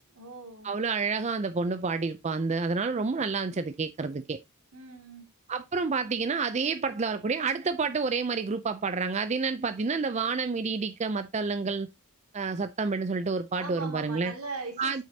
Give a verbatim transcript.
ஓ! அவ்வளோ அழகா அந்த பொண்ணு பாடியிருப்பா. அந்த அதனால ரொம்ப நல்லா இருந்துச்சு அது கேட்கறதுக்கே. ம். அப்புறம் பார்த்தீங்கன்னா, அதே படத்துல வரக்கூடிய அடுத்த பாட்டு ஒரே மாரி குரூப்பா பாடுறாங்க. அது என்னன்னு பார்த்தீங்கன்னா, இந்த "வானம் இடி இடிக்க மத்தளங்கள் அ சத்தம்" அப்படின்னு சொல்லிட்டு ஒரு பாட்டு வரும் ஆமாமாமா. பாருங்களேன். நல்ல இசை அத்